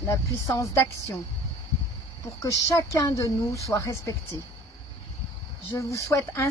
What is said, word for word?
la puissance d'action pour que chacun de nous soit respecté. Je vous souhaite un